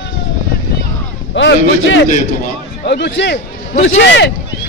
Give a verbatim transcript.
Oh Gauthier. Oh Gauthier. Gauthier.